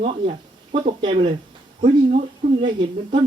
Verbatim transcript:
เงาะเนี่ยก็ตกใจไปเลยเฮ้ยนี่เงาะเพิ่งได้เห็นเป็นต้น